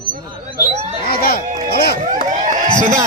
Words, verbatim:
Sudha